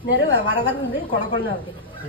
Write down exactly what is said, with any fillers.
நேரம் வர வர வந்து கொல கொலன்னு வருது.